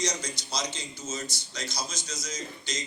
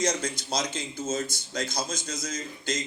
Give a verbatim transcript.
we are benchmarking towards, like how much does it take